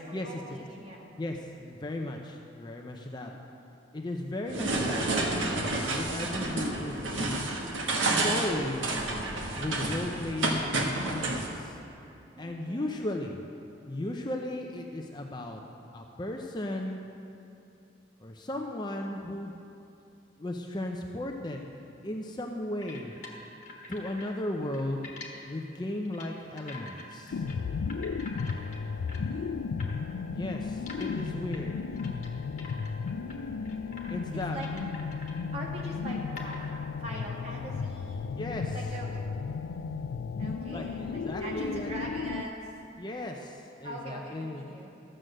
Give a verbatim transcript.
yes, sister. Yes, very much, very much that. It is very much that. With role-playing, and usually, usually it is about a person or someone who was transported in some way to another world with game-like elements. Yes, it is weird. It's, it's that. Like R P Gs like Final Fantasy. Yes. It's like a, okay. Like, exactly. Dungeons and Dragons. Yes. Exactly. Okay, okay.